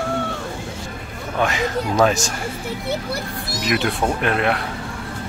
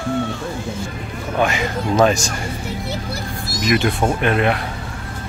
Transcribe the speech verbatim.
Oh, nice, beautiful area.